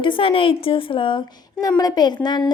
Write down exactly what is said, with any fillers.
It is an ageless vlog. We are